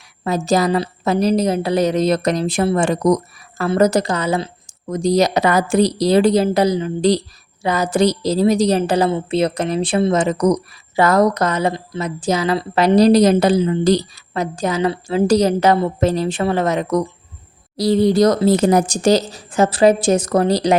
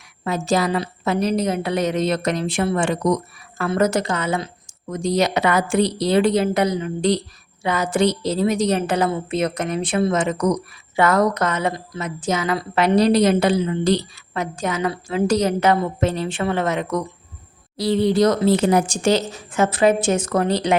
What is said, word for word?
మధ్యాహ్నం పన్నెండు గంటల ఇరవై ఒక్క నిమిషం వరకు అమృతకాలం, ఉదయ రాత్రి ఏడు గంటల నుండి రాత్రి ఎనిమిది గంటల ముప్పై ఒక్క నిమిషం వరకు రాహుకాలం, మధ్యాహ్నం పన్నెండు గంటల నుండి మధ్యాహ్నం ఒంటి గంట ముప్పై నిమిషముల వరకు. ఈ వీడియో మీకు నచ్చితే సబ్స్క్రైబ్ చేసుకొని లైక్